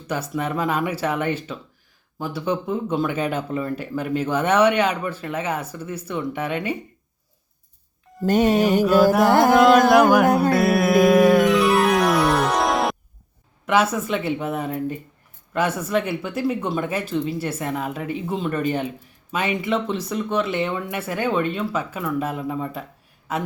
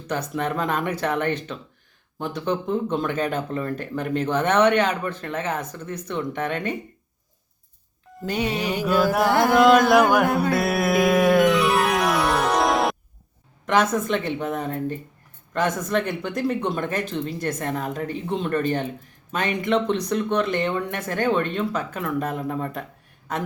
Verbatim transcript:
గుర్తొస్తున్నారు. మా నాన్నకు చాలా ఇష్టం ముద్దపప్పు గుమ్మడికాయ డప్పలు అంటే. మరి మీ గోదావరి ఆడపడుచుని ఇలాగా ఆశీర్వదిస్తూ ఉంటారని ప్రాసెస్లోకి వెళ్ళిపోదానండి. ప్రాసెస్లోకి వెళ్ళిపోతే మీకు గుమ్మడికాయ చూపించేశాను ఆల్రెడీ. ఈ గుమ్మడి వడియాలు మా ఇంట్లో పులుసుల కూరలు ఏ వండినా సరే వడియం పక్కన ఉండాలన్నమాట.